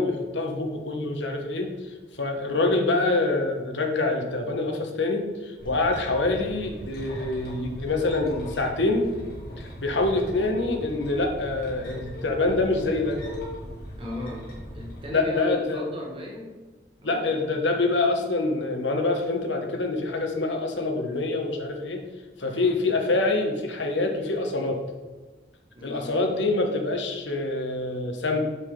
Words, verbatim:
بيحطها في بقه كله مش عارف ايه. فالراجل بقى رجع التعبان القفص تاني، وقعد حوالي إيه، مثلا ساعتين بيحاول يقنعني ان لا، آه، التعبان ده مش زي ده. اه التاني لا بيبقى ده متخدر باين. لا ده, ده بيبقى اصلا. ما انا بقى فهمت بعد كده ان في حاجه اسمها اصله برميه ومش عارف ايه. ففي في افاعي وفي حيات وفي اصلات. مم. الاصلات دي ما بتبقاش آه، سم.